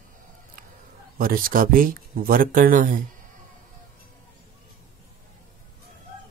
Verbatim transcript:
और इसका भी वर्क करना है।